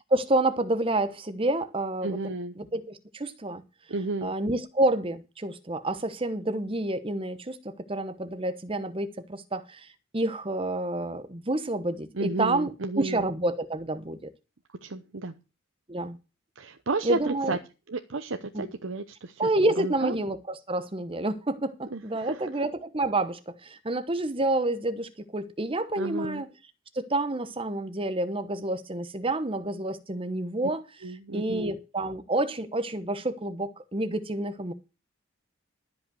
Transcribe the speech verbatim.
То, что она подавляет в себе, а, вот эт Мгм. вот эти все чувства, Мгм. а, не скорби чувства, а совсем другие иные чувства, которые она подавляет в себе. Она боится просто их, э, высвободить, и Мгм. там куча Мгм. работы тогда будет. Куча, да. Да. Проще Я думаю отрицать. Пр проще отрицать и М. говорить, что всё это Ой, ездить на ерунда. могилу просто раз в неделю. Да, это говорю, это как моя бабушка. Она тоже сделала из дедушки культ. И я Ага. понимаю, что там на самом деле много злости на себя, много злости на него, Мгм. Мгм. и там очень-очень большой клубок негативных эмо